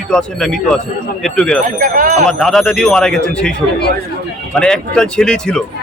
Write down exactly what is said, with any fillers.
আছে মৃত আছে, একটু আছে। আমার দাদা দাদিও মারা গেছেন সেই সময়, মানে একটা ছেলেই ছিল।